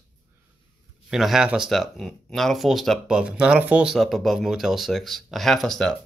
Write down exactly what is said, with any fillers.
You know, half a step, not a full step above, not a full step above Motel six, a half a step.